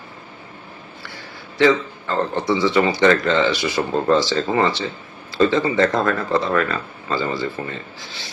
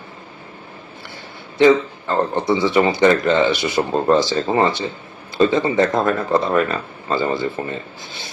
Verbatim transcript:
অত্যন্ত চমৎকার একটা সুসম্পর্ক আছে, এখনো আছে, হয়তো এখন দেখা হয় না, কথা হয় না, মাঝে মাঝে ফোনে